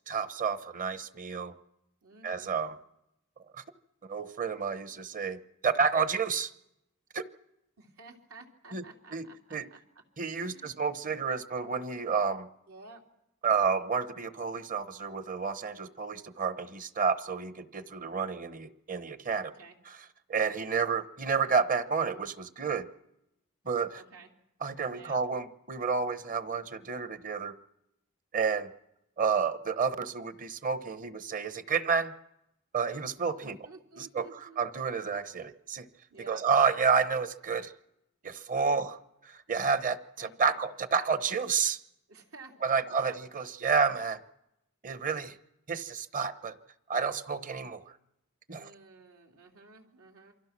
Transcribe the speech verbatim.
Tops off a nice meal, as, Mm. um, an old friend of mine used to say, "Tobacco juice." He he he he used to smoke cigarettes, but when he, um, Yep. uh, wanted to be a police officer with the Los Angeles Police Department, he stopped so he could get through the running in the in the academy, Okay. and he never he never got back on it, which was good, but Okay. I can Yeah. recall when we would always have lunch or dinner together, and, uh, the others who would be smoking, he would say, "Is it good, man?" Uh, he was Filipino, so I'm doing his accent. See, he goes, Yep. "Oh, yeah, I know it's good. You fool. You have that tobacco tobacco juice." What I call it, he goes, "Yeah, man. It really hits the spot, but I don't smoke anymore." Mm, mhm, mhm.